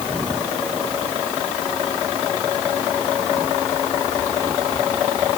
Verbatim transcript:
(no speech)